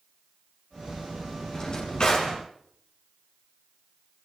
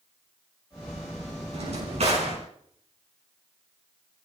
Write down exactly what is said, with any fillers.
(no speech)